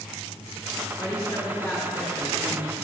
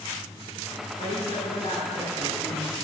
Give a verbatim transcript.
Pode ser